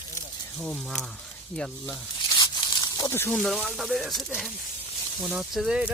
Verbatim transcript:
ও মা, ই আল্লাহ, কত সুন্দর মালটা বেরিয়েছে দেখেন। মনে হচ্ছে যে